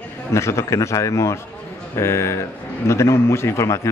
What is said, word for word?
Nosotros que no sabemos, eh, no tenemos mucha información